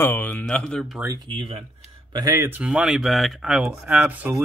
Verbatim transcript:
Oh, another break even. But hey, it's money back. I will absolutely